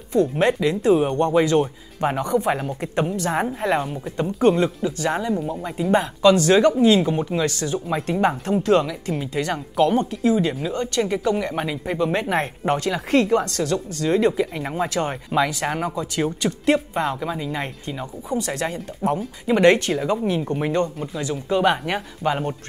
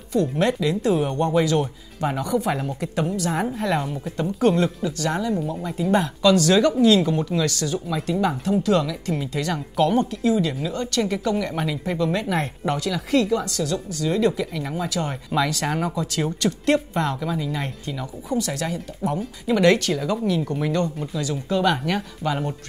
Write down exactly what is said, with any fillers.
phủ mết đến từ Huawei rồi, và nó không phải là một cái tấm dán hay là một cái tấm cường lực được dán lên một mẫu máy tính bảng. Còn dưới góc nhìn của một người sử dụng máy tính bảng thông thường ấy, thì mình thấy rằng có một cái ưu điểm nữa trên cái công nghệ màn hình Papermate này, đó chính là khi các bạn sử dụng dưới điều kiện ánh nắng ngoài trời mà ánh sáng nó có chiếu trực tiếp vào cái màn hình này thì nó cũng không xảy ra hiện tượng bóng. Nhưng mà đấy chỉ là góc nhìn của mình thôi, một người dùng cơ bản nhé, và là một